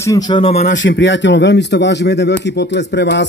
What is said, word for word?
Všetkým členom a našim priateľom veľmi to vážim, jeden veľký potles pre vás.